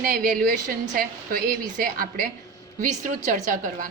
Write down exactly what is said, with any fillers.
ને વેલ્યુએશન છે તો એ વિશે આપણે વિસ્તૃત ચર્ચા કરવાની